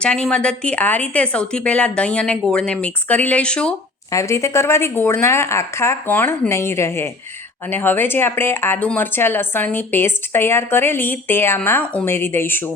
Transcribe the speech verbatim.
ચમચાની મદદથી આ રીતે સૌથી પહેલાં દહીં અને ગોળને મિક્સ કરી લઈશું. આવી રીતે કરવાથી ગોળના આખા કણ નહીં રહે. અને હવે જે આપણે આદુ મરચાં લસણની પેસ્ટ તૈયાર કરેલી તે આમાં ઉમેરી દઈશું.